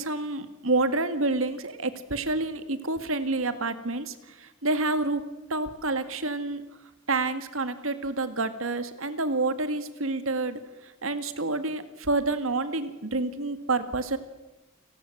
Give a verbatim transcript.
Some modern buildings, especially in eco-friendly apartments, they have rooftop collection tanks connected to the gutters, and the water is filtered and stored in- for the non-drinking purpose.